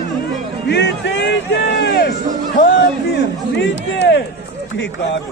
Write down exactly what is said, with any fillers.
Витя, иди! Папин, иди!